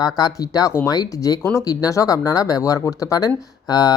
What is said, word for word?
টাকা থিটা ওমাইট যে কোনো কীটনাশক আপনারা ব্যবহার করতে পারেন।